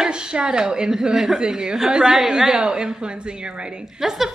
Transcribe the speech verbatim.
Your shadow influencing you. How does right, your ego right. influencing your writing? That's the